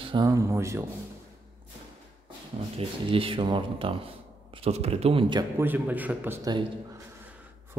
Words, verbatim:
санузел. Вот, если здесь еще можно там что-то придумать, джакузи большой поставить.